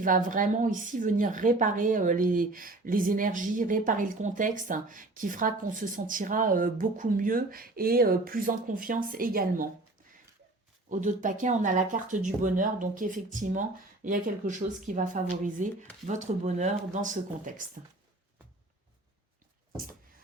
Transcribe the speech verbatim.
va vraiment ici venir réparer euh, les, les énergies, réparer le contexte, hein, qui fera qu'on se sentira euh, beaucoup mieux et euh, plus en confiance également. Au dos de paquet, on a la carte du bonheur. Donc, effectivement, il y a quelque chose qui va favoriser votre bonheur dans ce contexte.